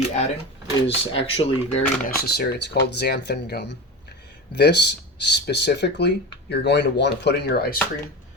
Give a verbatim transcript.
add-in is actually very necessary. It's called xanthan gum. This specifically, you're going to want to put in your ice cream